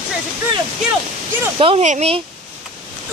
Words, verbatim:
Trisha, get him, get him, get him. Don't hit me.